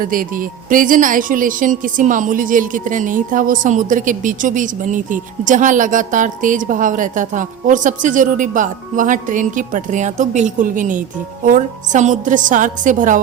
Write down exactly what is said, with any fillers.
दे दिए। Prison isolation किसी मामूली जेल की तरह नहीं था, वो समुद्र के बीचों बीच बनी थी जहां लगातार तेज बहाव रहता था और सबसे जरूरी बात वहां ट्रेन की पटरियां तो बिल्कुल भी नहीं थी और समुद्र शार्क से भरा